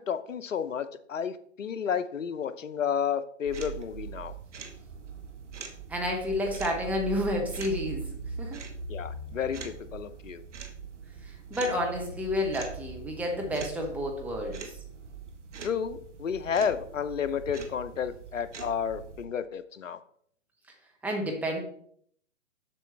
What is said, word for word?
Talking so much, I feel like rewatching a favorite movie now. And I feel like starting a new web series. Yeah, very typical of you. But honestly, we're lucky. We get the best of both worlds. True, we have unlimited content at our fingertips now. And depend